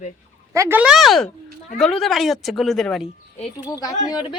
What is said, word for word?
গলু গলুদের বাড়ি হচ্ছে, গলুদের বাড়ি এইটুকু গাছ নিয়ে উঠবে।